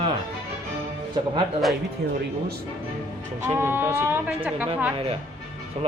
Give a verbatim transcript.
จักรพรรดิอะไรวิเทอริอุสคงใช้เงินเก้าสิบใช้เงินมากมายเลยสำหรับ